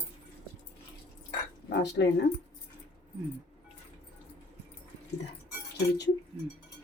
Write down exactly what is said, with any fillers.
లాస్ట్లో అయినా చూడచ్చు.